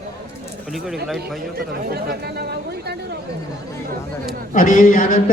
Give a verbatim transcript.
आणि यानंतर